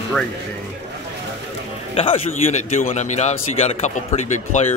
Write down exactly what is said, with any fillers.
Great game. Now, how's your unit doing? I mean, obviously you got a couple pretty big players.